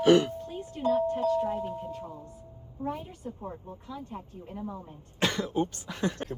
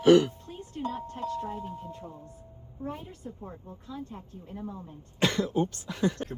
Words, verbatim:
Please do not touch driving controls. Rider support will contact you in a moment. Oops.